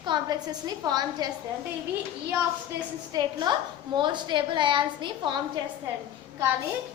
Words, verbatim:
Complexes ని form చేస్తాయి. అంటే ఇవి ఈ ఆక్సిడేషన్ స్టేట్ లో మోర్ స్టేబుల్ అయాన్స్ ని ఫామ్ చేస్తాయి. కానీ